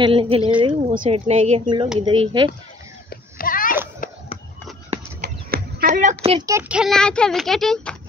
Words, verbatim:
खेलने के लिए वो सेट नहीं है, हम लोग इधर ही है। हम लोग क्रिकेट खेलने आए थे, विकेटिंग